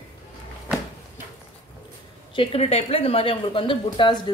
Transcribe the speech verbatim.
checked டைப்பில் இந்த மாதிரி உங்களுக்கு வந்து புட்டாஸ்